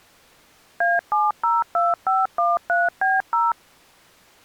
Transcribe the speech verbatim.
(no speech)